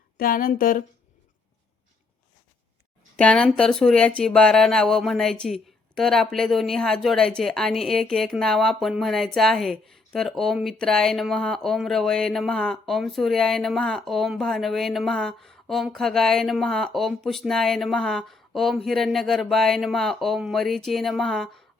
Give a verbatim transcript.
त्यानंतर त्यानंतर सूर्याची बारा नावं म्हणायची. तर आपले दोन्ही हात जोडायचे आणि एक एक नाव आपण म्हणायचं आहे. तर ओम मित्राय नमः, ओम रवये नमः, ओम सूर्याय नमः, ओम भानवे नमः, ओम खगाय नमः, ओम पुष्णाय नमः, ओम हिरण्यगर्भाय नमः, ओम मरीची नमः,